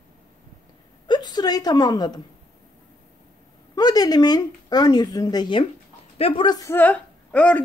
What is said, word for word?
üç sırayı tamamladım. Modelimin ön yüzündeyim ve burası örgü